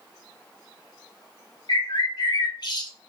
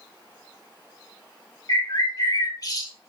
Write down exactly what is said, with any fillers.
(no speech)